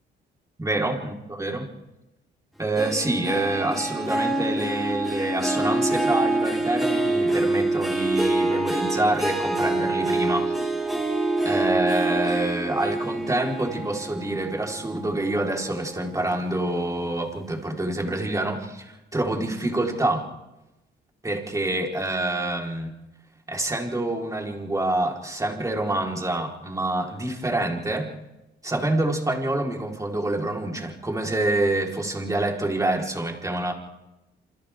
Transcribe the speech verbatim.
Vero, molto vero. Ehm, sì, ehm, assolutamente le le assonanze tra i vari termini permettono di memorizzarli e comprenderli prima. Ehm, al contempo ti posso dire per assurdo che io adesso che sto imparando appunto il portoghese brasiliano, trovo difficoltà perché ehm, essendo una lingua sempre romanza ma differente, sapendo lo spagnolo mi confondo con le pronunce, come se fosse un dialetto diverso, mettiamola.